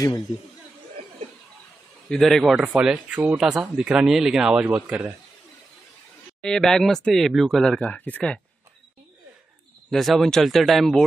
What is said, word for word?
मिलती। इधर एक वाटरफॉल है, छोटा सा, दिख रहा नहीं है लेकिन आवाज़ बहुत कर रहा है। ये बैग मस्त है, ये ब्लू कलर का किसका है? जैसे अपन चलते टाइम बोर्ड